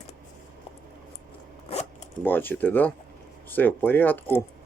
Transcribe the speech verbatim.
Бачите, да? Все в порядку.